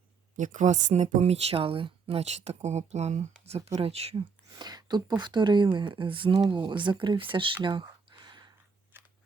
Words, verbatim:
Як вас не помічали, наче такого плану, заперечую. Тут повторили, знову закрився шлях.